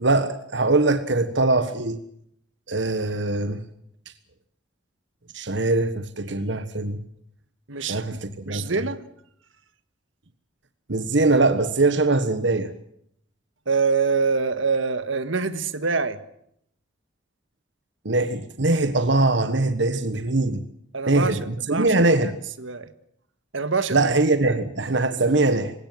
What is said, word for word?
لا هقول لك كانت طالعة في ايه. آه مش عارف افتكر لها فيلم. مش مش عارف افتكر لها مش فيلم. زينة. مش زينة، لا بس هي شبه زندية. آه آه آه نهد السباعي. ناهد، ناهد، الله، ناهد ده اسم جميل. انا ناهد بعشق بنسميها بعشق نهد ناهد. السباعي. انا بعشق لا نهد هي السباعي. ناهد، احنا هنسميها ناهد.